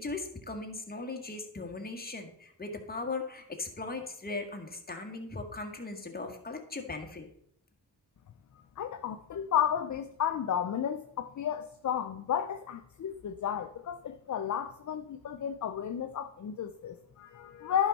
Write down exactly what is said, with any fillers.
Choice becomes knowledge is domination, where the power exploits their understanding for control instead of collective benefit. And often power based on dominance appears strong but is actually fragile because it collapses when people gain awareness of injustice. Where